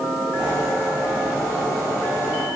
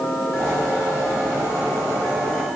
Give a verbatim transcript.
(no speech)